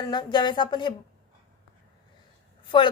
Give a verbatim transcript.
ज्यावेळेस आपण हे फळ